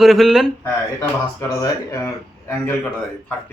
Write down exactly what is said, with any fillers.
করে ফেললেন। হ্যাঁ, এটা ভাঁজ করা যায়, অ্যাঙ্গেল করা যায়।